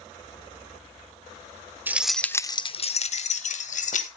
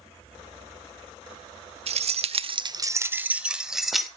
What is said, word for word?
(no speech)